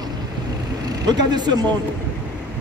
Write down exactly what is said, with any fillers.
Regardez ce monde.